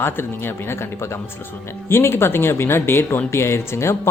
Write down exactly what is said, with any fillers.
பார்த்துருந்தீங்க அப்படின்னா கண்டிப்பாக கமெண்ட்ஸில் சொல்லுங்கள். இன்றைக்கி பார்த்தீங்க அப்படின்னா டே டுவெண்ட்டி ஆயிடுச்சுங்க.